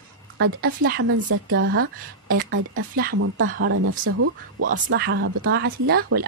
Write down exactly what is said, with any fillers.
قد أفلح من زكاها، أي قد أفلح من طهر نفسه وأصلحها بطاعة الله والأمر